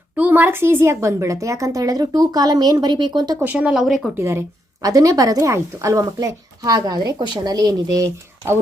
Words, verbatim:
Two marks ಈಸಿಯಾಗಿ ಬಂದ್ಬಿಡುತ್ತೆ. ಯಾಕಂತ ಹೇಳಿದ್ರೆ ಟೂ ಕಾಲಮ್ ಏನು ಬರಿಬೇಕು ಅಂತ ಕ್ವಶನಲ್ಲಿ ಅವರೇ ಕೊಟ್ಟಿದ್ದಾರೆ, ಅದನ್ನೇ ಬರೆದ್ರೆ ಆಯಿತು ಅಲ್ವಾ ಮಕ್ಕಳೇ. ಹಾಗಾದರೆ ಕ್ವಶನಲ್ಲಿ ಏನಿದೆ,